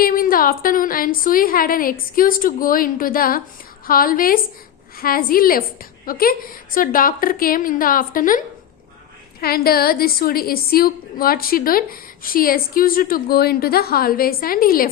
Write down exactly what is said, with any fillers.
Came in the afternoon and Sui had an excuse to go into the hallways as he left. Okay, so doctor came in the afternoon and uh, this Sui, what she did, she excused to go into the hallways and he left.